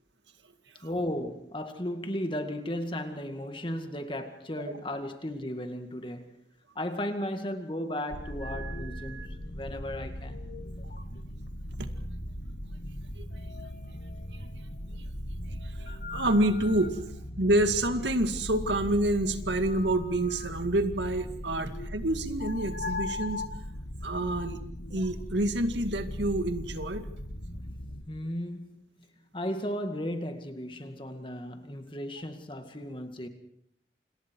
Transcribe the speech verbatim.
Oh, absolutely. The details and the emotions they captured are still relevant today. I find myself go back to art museums whenever I can. Ah, me too. There's something so calming and inspiring about being surrounded by art. Have you seen any exhibitions uh, l- recently that you enjoyed? Hmm. I saw a great exhibitions on the impressions a few months ago.